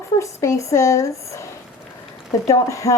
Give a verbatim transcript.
For spaces that don't have